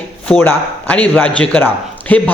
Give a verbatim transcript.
फोडा आणि राज्य करा हे